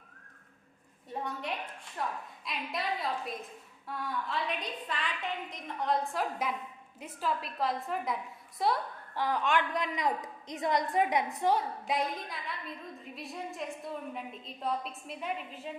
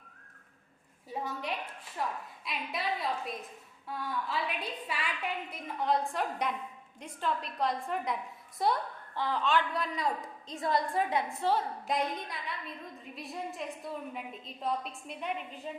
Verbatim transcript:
long and short, and turn your page. Uh, already fat and thin also done. This topic also done. So uh, odd one out is also done. So daily nana meeru revision chestu undandi. Ee topics meeda revision